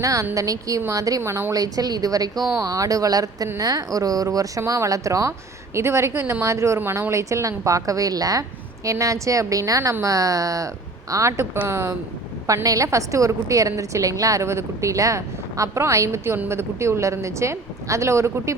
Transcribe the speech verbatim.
ஏன்னா அந்தன்னைக்கு மாதிரி மன உளைச்சல் இது வரைக்கும் ஆடு வளர்த்துன ஒரு ஒரு வருஷமாக வளர்த்துறோம். இது வரைக்கும் இந்த மாதிரி ஒரு மன உளைச்சல் நாங்கள் பார்க்கவே இல்லை. என்னாச்சு அப்படின்னா, நம்ம ஆட்டு பண்ணையில் ஃபஸ்ட்டு ஒரு குட்டி இறந்துருச்சு இல்லைங்களா, அறுபது குட்டியில். அப்புறம் ஐம்பத்தி ஒன்பது குட்டி உள்ளே இருந்துச்சு. அதில் ஒரு குட்டி